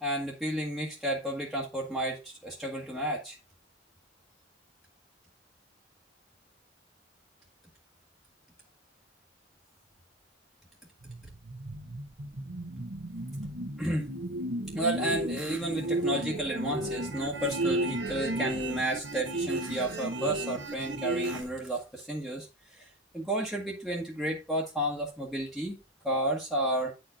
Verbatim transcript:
and feeling mixed that public transport might struggle to match. Well, and even with technological advances, no personal vehicle can match the efficiency of a bus or train carrying hundreds of passengers. The goal should be to integrate both forms of mobility. Cars are